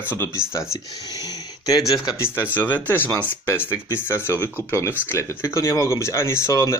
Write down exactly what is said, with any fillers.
Co do pistacji. Te drzewka pistacjowe też mam z pestek pistacjowych kupiony w sklepie. Tylko nie mogą być ani solone,